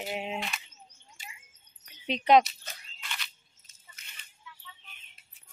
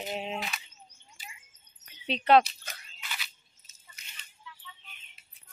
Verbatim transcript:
Eh, peacock.